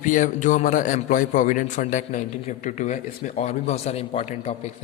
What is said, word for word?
P F जो हमारा employ provident fund act nineteen fifty to है, इसमें और भी बहुत सारे इंपॉर्टेंट टॉपिक्स हैं।